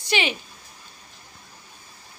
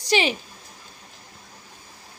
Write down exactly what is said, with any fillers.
Sí.